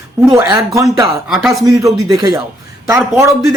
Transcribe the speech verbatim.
পুরো এক ঘন্টা আঠাশ মিনিট অবধি দেখে যাও, তারপর অবধি